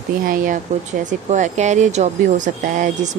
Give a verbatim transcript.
हैं या कुछ ऐसे कैरियर जॉब भी हो सकता है जिसमें